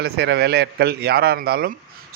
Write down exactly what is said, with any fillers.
வேலை செய்கிற வேலையாட்கள் யாராக இருந்தாலும்